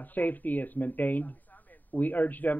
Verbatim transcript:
safety is maintained. We urge them